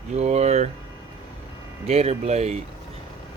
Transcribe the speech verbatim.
your gator blade.